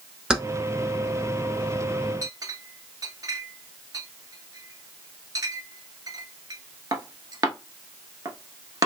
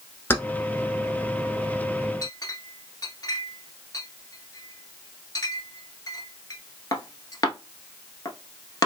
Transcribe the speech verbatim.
(no speech)